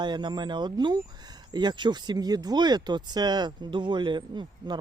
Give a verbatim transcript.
На мене одну. Якщо в сім'ї двоє, то це доволі ну, нормально.